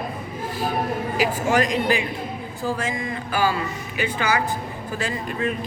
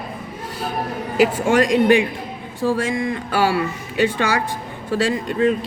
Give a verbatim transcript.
it's all inbuilt. So when um, it starts, so then it will